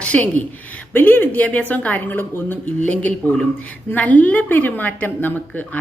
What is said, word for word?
പക്ഷേങ്കിൽ വലിയ വിദ്യാഭ്യാസവും കാര്യങ്ങളും ഒന്നും ഇല്ലെങ്കിൽ പോലും നല്ല പെരുമാറ്റം നമുക്ക്